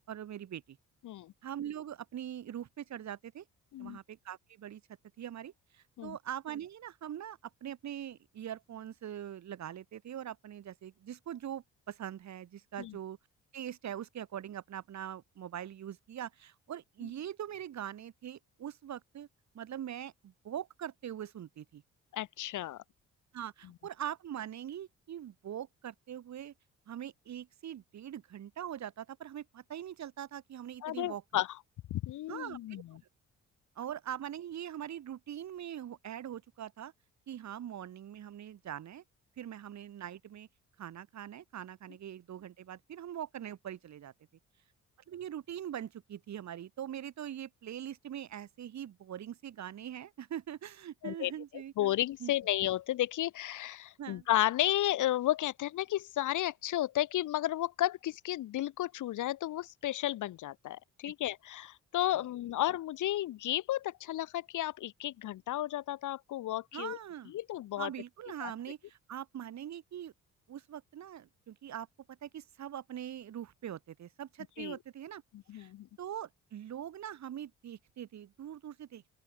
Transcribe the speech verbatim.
और मेरी बेटी। हुँ, हम लोग अपनी रूफ़ पे चढ़ जाते थे, हुँ, वहाँ पे काफ़ी बड़ी छत थी हमारी। तो हुँ, आप मानेंगे ना हम ना अपने-अपने ईयरफ़ोन्स लगा लेते थे और अपने जैसे जिसको जो पसंद है, जिसका हुँ, जो टेस्ट है उसके अकॉर्डिंग अपना-अपना मोबाइल यूज़ किया और ये जो मेरे गाने थे उस वक़्त मतलब मैं वॉक करते हुए सुनती थी। अच्छा। हाँ, हुँ, और आप मानेंगी कि वॉक करते हुए हमें एक से डेढ़ घंटा हो जाता था पर हमें पता ही नहीं चलता था कि हमने इतनी अरे वॉक कर वाह! हाँ, हुँ, बिल्कुल। और आप मानेंगे ये हमारी रूटीन में हो ऐड हो चुका था कि हाँ, मॉर्निंग में हमने जाना है, फिर मैं हमने नाइट में खाना खाना है, खाना खाने के एक दो घंटे बाद फिर हम वॉक करने ऊपर ही चले जाते थे। मतलब ये रूटीन बन चुकी थी हमारी, तो मेरी तो ये प्लेलिस्ट में ऐसे ही बोरिंग से गाने हैं। नहीं, नहीं, नहीं, जी। बोरिंग से नहीं होते। देखिए, हाँ, गाने अ, वो कहते हैं ना कि सारे अच्छे होते हैं कि मगर वो कब किसके दिल को छू जाए तो वो स्पेशल बन जाता है, ठीक है? तो जी। उम, और मुझे ये बहुत अच्छा लगा कि आप एक एक घंटा हो जाता था आपको वॉक किए हुए, हाँ। ये तो हाँ, बहुत बिल्कुल, अच्छी हाँ, बात हमने लगी। आप मानेंगे कि उस वक़्त ना क्योंकि आपको पता है कि सब अपने रूफ़ पे होते थे, सब छत पे जी। होते थे, है ना? हुँ, हुँ, हुँ। तो लोग ना हमें देखते थे, दूर-दूर से देखते